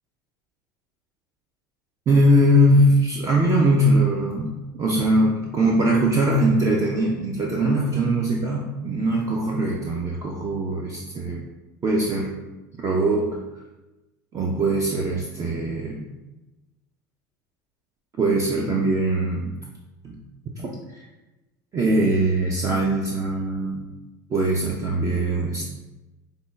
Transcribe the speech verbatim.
Eh, a mí no mucho, la verdad. O sea, como para escuchar, entretener, entretenerme escuchando música, no escojo reggaetón, yo escojo, este, puede ser rock o puede ser, este, puede ser también eh, salsa, puede ser también,